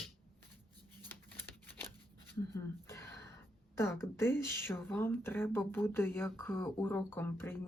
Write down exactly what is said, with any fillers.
Угу. Так, дещо вам треба буде як уроком прийняти.